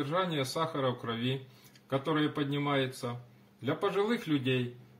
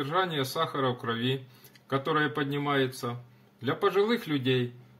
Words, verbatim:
Содержание сахара в крови, которое поднимается. Для пожилых людей